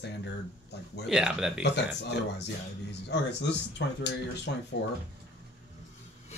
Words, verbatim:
standard like width. Yeah, but that'd be. But that's yeah, otherwise, yeah, it'd be easy. Okay, so this is twenty-three. Here's twenty-four.